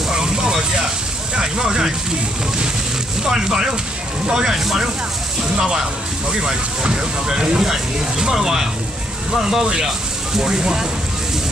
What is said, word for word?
五包為止啊！一人五包真係五百五百了，五包一人五百了，五百塊啊！有幾塊？有嘅，一人五包六塊啊！五包兩包嘅嘢啊！